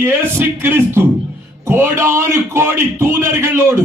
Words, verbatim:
இயேசு கிறிஸ்து கோடானு கோடி தூதர்களோடு